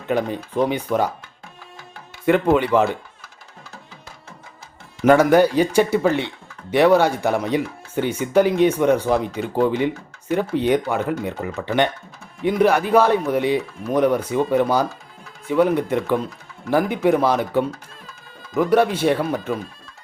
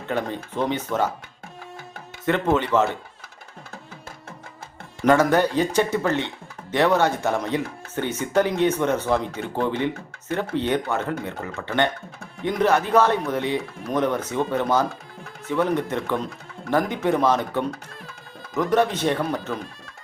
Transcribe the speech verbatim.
கிழமை சோமேஸ்வரா சிறப்பு வழிபாடு. நடந்த எச்சட்டிப்பள்ளி தேவராஜ் தலைமையில் ஸ்ரீ சித்தலிங்கேஸ்வரர் சுவாமி திருக்கோவிலில் சிறப்பு ஏற்பாடுகள் மேற்கொள்ளப்பட்டன. இன்று அதிகாலை முதலே மூலவர் சிவபெருமான் சிவலிங்கத்திற்கும் நந்தி பெருமானுக்கும் ருத்ராபிஷேகம் மற்றும்